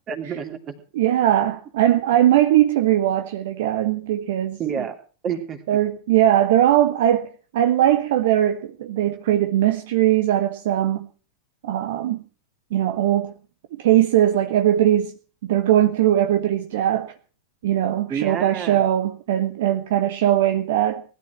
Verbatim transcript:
Yeah, I'm, I might need to rewatch it again because Yeah. they're, yeah, they're all, I, I like how they're, they've created mysteries out of some, um, you know, old cases, like everybody's, they're going through everybody's death, you know, show by Yeah. show, and, and kind of showing that